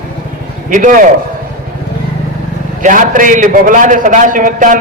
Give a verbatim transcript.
ಇದು ಜಾತ್ರೆಯಲ್ಲಿ ಬೊಗಲಾದ ಸದಾಶಿವತ್ಯಾನ್